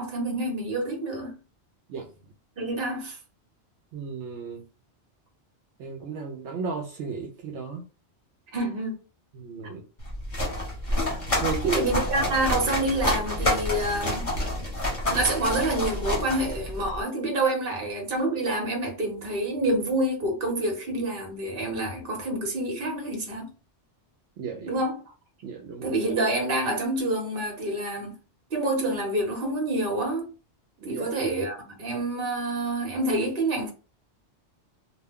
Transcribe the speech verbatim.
thêm cái ngành mình yêu thích nữa. Dạ. Mình nghĩ sao? Ừm, em cũng đang đắn đo suy nghĩ cái đó. Ừm. Rồi chị Thì mình ra học xong đi làm thì ờ, nó sẽ có rất là nhiều mối quan hệ để mở thì biết đâu em lại trong lúc đi làm em lại tìm thấy niềm vui của công việc khi đi làm thì em lại có thêm một cái suy nghĩ khác nữa thì sao, Dạ dạ đúng không? dạ đúng Tại rồi. vì hiện giờ em đang ở trong trường mà thì là cái môi trường làm việc nó không có nhiều á thì Dạ có thể ờ, em ờ, em thấy cái ngành